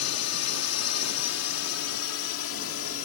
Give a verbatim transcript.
(no speech)